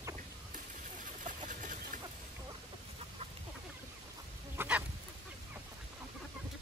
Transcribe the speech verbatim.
(no speech)